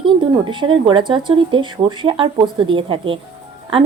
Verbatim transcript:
কিন্তু নোটে শাকের গোড়া চচ্চড়িতে সর্ষে আর পোস্ত দিয়ে থাকে। আমি